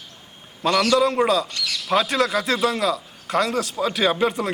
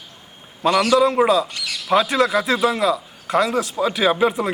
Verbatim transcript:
మనందరం కూడా పార్టీలకు అతీతంగా కాంగ్రెస్ పార్టీ అభ్యర్థులను